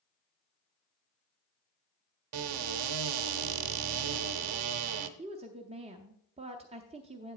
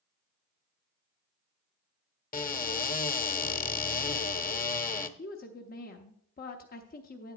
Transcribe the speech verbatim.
He was a good man, but I think he went